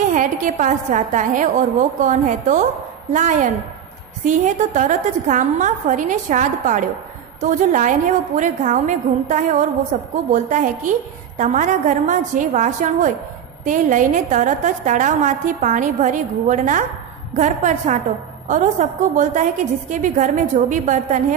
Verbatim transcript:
Head के पास जाता है और वो कौन है तो लायन। सिंहे तो तरत ज गाममां फरीने शाद पाड्यो। तो जो लायन है वो पूरे गांव में घूमता है और वो सबको बोलता है कि तमारा घर में जे वासण होय ते लईने तरत ज तळावमांथी पाणी भरी घुवड़ना घर पर छांटो। और वो सबको बोलता है कि जिसके भी घर में जो भी बर्तन है